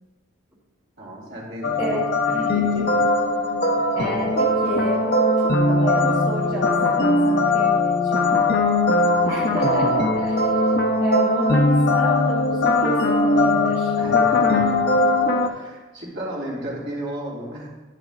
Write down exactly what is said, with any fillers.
Tamam, sendeyiz. Evet. Peki. Eee, peki, çok kolay ama soracağım senden sana kıyamayacağım. Eee, Mona Lisa da buzul ressamı kimdir? Şıklar alayım canım, emin olamadım.